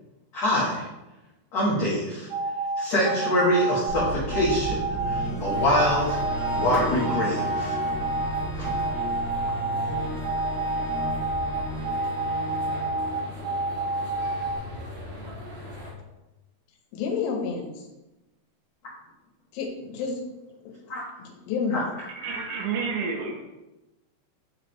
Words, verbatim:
Hi, I'm Dave, Sanctuary of Suffocation, a wild, watery grave. Give me your pens. Get, just give them. Immediately.